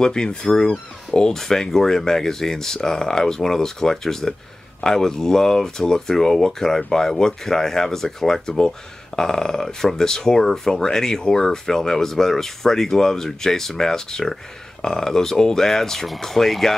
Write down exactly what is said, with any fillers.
Flipping through old Fangoria magazines, uh, I was one of those collectors that I would love to look through, oh, what could I buy? What could I have as a collectible uh, from this horror film or any horror film? It was, whether it was Freddy gloves or Jason masks or uh, those old ads from Clay Guy.